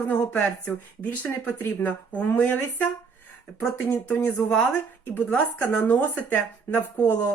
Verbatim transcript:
чорного перцю більше не потрібно. Вмилися, протонізували і, будь ласка, наносите навколо